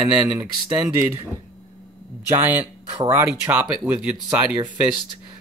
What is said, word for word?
and then an extended giant karate chop it with the side of your fist